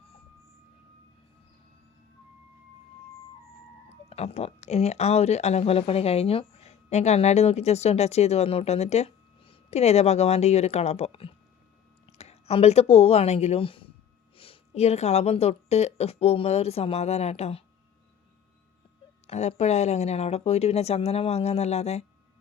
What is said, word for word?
അപ്പം ഇനി ആ ഒരു അലങ്കോലപ്പണി കഴിഞ്ഞു. ഞാൻ കണ്ണാടി നോക്കി ജസ്റ്റ് ഒന്ന് ടച്ച് ചെയ്ത് വന്നു കേട്ടോ. എന്നിട്ട് പിന്നെ ഇതേ ഭഗവാന്റെ ഈ ഒരു കളഭം, അമ്പലത്തിൽ പോവുകയാണെങ്കിലും ഈ ഒരു കളഭം തൊട്ട് പോകുമ്പോൾ അതൊരു സമാധാനം കേട്ടോ. അതെപ്പോഴായാലും അങ്ങനെയാണ്. അവിടെ പോയിട്ട് പിന്നെ ചന്ദനം വാങ്ങുക എന്നല്ലാതെ